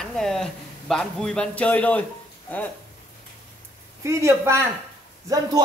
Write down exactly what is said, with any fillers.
bán, bán vui bán chơi thôi. Đấy. Phi điệp vàng dân thuộc